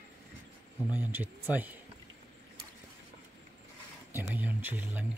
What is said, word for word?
nóยังจิตใจยังยังจีหลัง